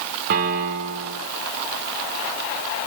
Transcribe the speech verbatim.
(no speech)